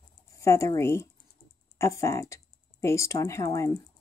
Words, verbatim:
feathery effect based on how I'm